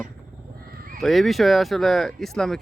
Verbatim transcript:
তো এই বিষয়ে আসলে ইসলামে